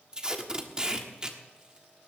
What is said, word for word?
(no speech)